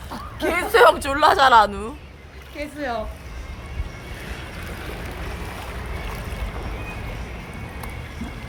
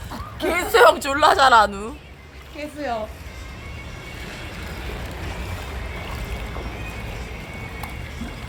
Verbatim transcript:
개수형 졸라 잘하누. 개수형.